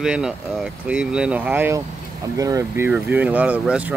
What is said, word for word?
In uh, Cleveland, Ohio, I'm going to be reviewing a lot of the restaurants.